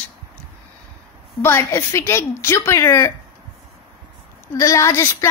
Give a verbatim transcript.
But if we take Jupiter, the largest planet,